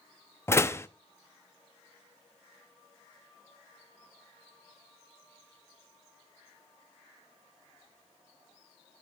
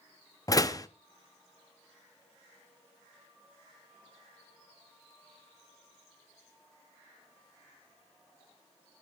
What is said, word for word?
(no speech)